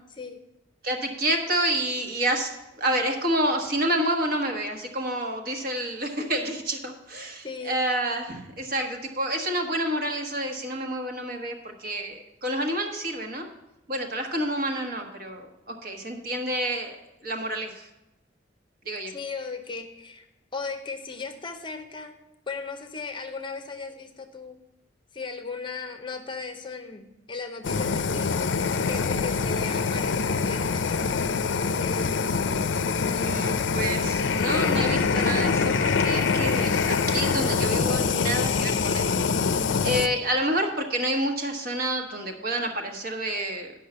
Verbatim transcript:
Sí. Quédate quieto y, y haz... A ver, es como, si no me muevo, no me ve, así como dice el, el dicho. Sí. Uh, exacto, tipo, es una buena moral eso de si no me muevo, no me ve, porque con los animales sirve, ¿no? Bueno, tal vez con un humano no, pero, ok, se entiende la moraleja, digo yo. Sí, o de que, o de que si ya está cerca, bueno, no sé si alguna vez hayas visto tú, si alguna nota de eso en, en las noticias. Pues no, no he visto nada de eso porque aquí donde yo vivo no hay nada que ver con eso. Eh, a lo mejor es porque no hay mucha zona donde puedan aparecer de,